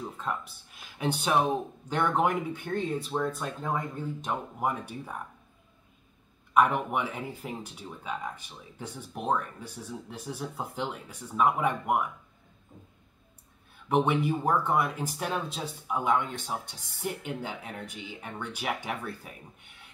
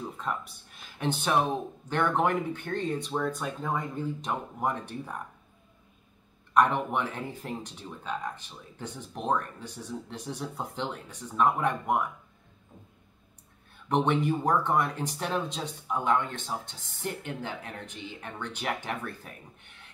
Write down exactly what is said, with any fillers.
of Cups. And so there are going to be periods where it's like, no, I really don't want to do that. I don't want anything to do with that, actually. This is boring. This isn't, this isn't fulfilling. This is not what I want. But when you work on, instead of just allowing yourself to sit in that energy and reject everything,